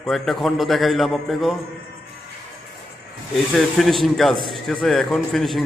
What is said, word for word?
কয়েকটা খণ্ড দেখাইলাম আপনাকে, এই যে ফিনিশিং কাজ, ঠিক আছে? এখন ফিনিশিং